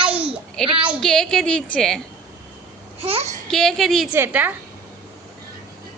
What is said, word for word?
এটা কে কে দিচ্ছে? হ্যাঁ কে কে দিচ্ছে এটা?